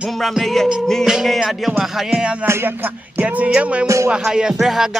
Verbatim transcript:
Mumra meye, ni yenge adia wa haye anayaka. Yeti yema mu wa haye frehaga.